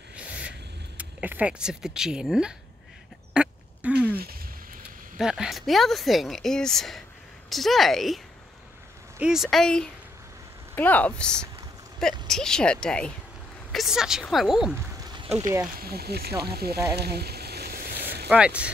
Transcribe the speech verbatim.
effects of the gin. But the other thing is, today is a gloves but t-shirt day, because it's actually quite warm. Oh dear, I think he's not happy about anything. Right.